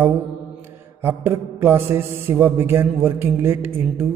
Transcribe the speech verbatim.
Now, after classes, Shiva began working late into